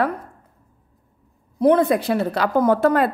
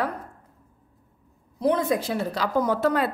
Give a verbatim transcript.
மூணு செக்ஷன் இருக்குது. அப்போ மொத்தமாக